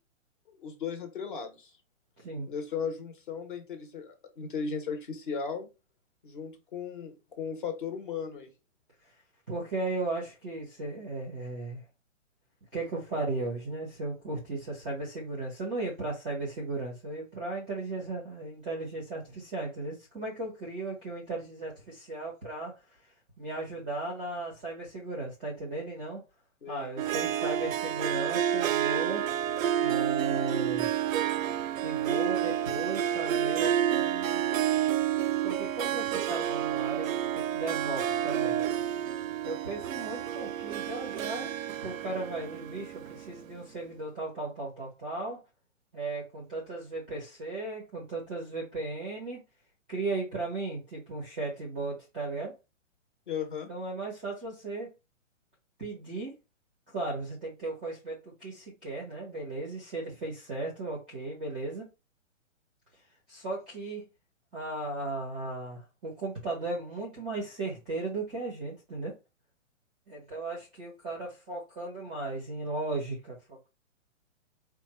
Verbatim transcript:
os dois atrelados. Sim. Isso é uma junção da inteligência artificial junto com, com o fator humano aí. Porque eu acho que se, é, é... o que é que eu faria hoje, né? Se eu curtisse a cibersegurança, eu não ia para a cibersegurança, eu ia para a inteligência, inteligência artificial, entendeu? Como é que eu crio aqui uma inteligência artificial para me ajudar na cibersegurança, tá entendendo? E não, ah, eu sei cibersegurança, eu vou... penso muito que já, já o cara vai dizer, bicho, eu preciso de um servidor tal, tal, tal, tal, tal, é, com tantas V P C, com tantas V P N, cria aí pra mim, tipo um chatbot, tá ligado? Uhum. Então é mais fácil você pedir, claro, você tem que ter o conhecimento do que se quer, né, beleza, e se ele fez certo, ok, beleza. Só que a, a, o computador é muito mais certeiro do que a gente, entendeu? Então eu acho que o cara focando mais em lógica, fo...